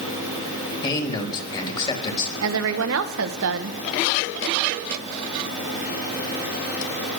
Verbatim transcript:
Paying note and acceptance. As everyone else has done.